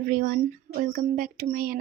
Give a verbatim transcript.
everyone, welcome back to my